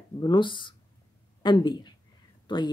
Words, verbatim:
بنص أمبير. طيب